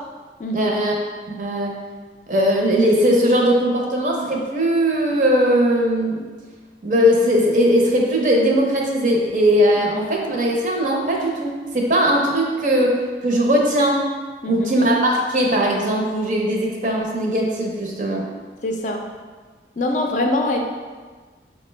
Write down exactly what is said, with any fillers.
Mmh. Euh, euh, les, ce genre de comportement serait plus, euh, euh, et serait plus démocratisé. Et euh, en fait, Madagascar, non, pas du tout. C'est pas un truc que, que je retiens mmh. ou qui m'a marqué, par exemple, où j'ai eu des expériences négatives, justement. C'est ça. Non, non, vraiment, ouais.